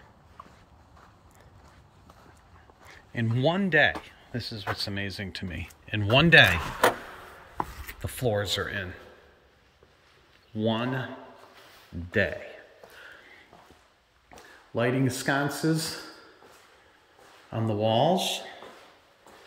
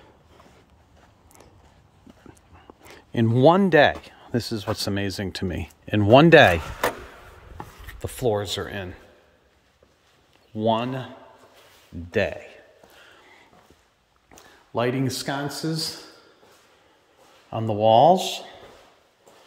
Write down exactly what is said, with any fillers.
In one day, this is what's amazing to me. In one day, the floors are in. One day. Lighting sconces on the walls.